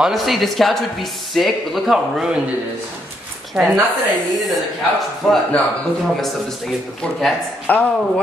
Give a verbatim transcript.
Honestly, this couch would be sick, but look how ruined it is. Cats. And not that I need another couch, but no, but look at how messed up this thing is. The poor cats. Oh.